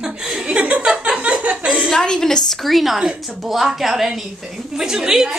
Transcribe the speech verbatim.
There's not even a screen on it to block out anything. Which leads